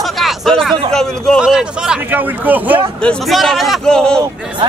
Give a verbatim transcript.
The speaker will go home. The speaker will go home. The speaker will go home.